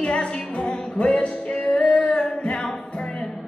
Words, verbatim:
Ask you one question now, friend.